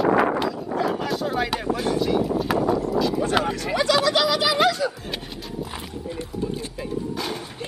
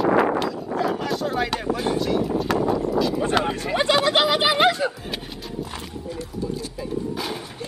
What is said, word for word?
Got my shirt like that, but you see. What's up? What's up? What's up? What's up? What's up? In his fucking face.